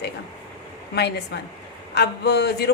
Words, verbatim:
Minus one. अब zero